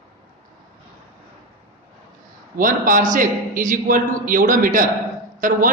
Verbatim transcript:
one parsec is equal to एवढं metre, तर one